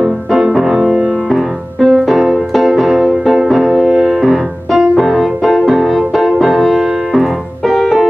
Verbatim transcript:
(no speech)